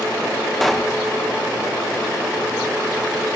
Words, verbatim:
(no speech)